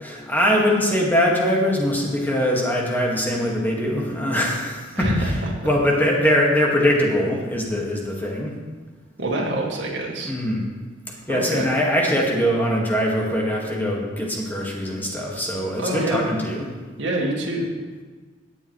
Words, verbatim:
I wouldn't say bad drivers, mostly because I drive the same way that they do. Uh, well, but they're they're predictable is the is the thing. Well, that helps, I guess. Mm. Yes, and I actually have to go on a drive real quick. I have to go get some groceries and stuff. So it's oh, good yeah. talking to you. Yeah, you too.